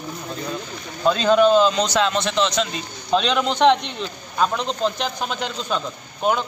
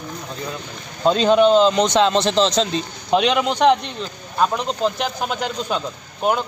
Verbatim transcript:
हरिहर मौसा आम सहित अच्छा हरिहर मौसा आज आपण पंचायत समाचार को स्वागत कौन